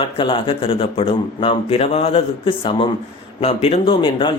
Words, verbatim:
நாட்களாக கருதப்படும். நாம் பிறவாததுக்கு சமம். நாம் பிறந்தோம் என்றால்